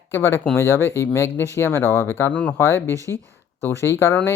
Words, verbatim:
একেবারে কমে যাবে এই ম্যাগনেসিয়ামের অভাবে, কারণ হয় বেশি, তো সেই কারণে